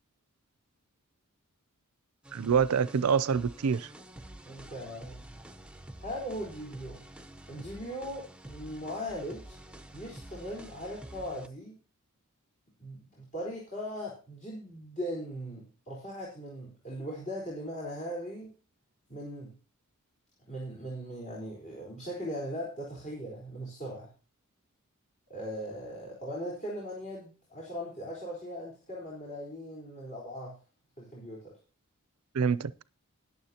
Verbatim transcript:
الوقت اكيد اقصر بكتير. انت هذا هو الجي بي يو. الجي بي يو معالج يشتغل على الفوازي بطريقة جدا رفعت من الوحدات اللي معنا هذه من من من يعني بشكل يعني لا تتخيله من السرعة. آه، طبعا نتكلم عن يد عشرة عشرة أشياء، أنت تتكلم عن ملايين من الأضعاف في الكمبيوتر. فهمتك.